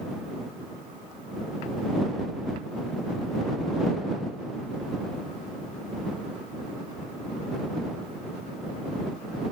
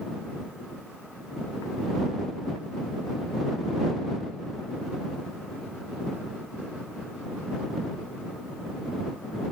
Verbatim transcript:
(no speech)